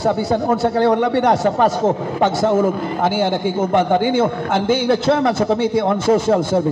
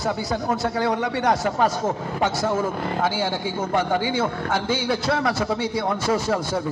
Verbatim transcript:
Sa bisan unsa kalayon labi na sa Pasko pagsaulog aniya nakikubanta ninyo and being the chairman sa Committee on Social Service.